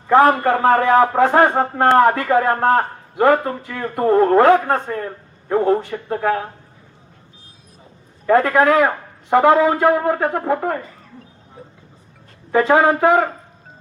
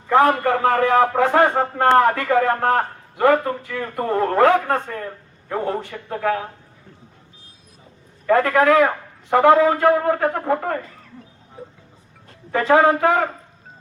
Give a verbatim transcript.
काम करणाऱ्या प्रशासना अधिकाऱ्यांना जर तुमची तू ओळख नसेल हे होऊ शकतं का? त्या ठिकाणी सदाभाऊंच्या बरोबर त्याचा फोटो आहे. त्याच्यानंतर